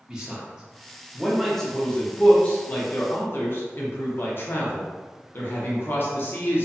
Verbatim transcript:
Besides, one might suppose that books, like their authors, improve by travel. Their having crossed the seas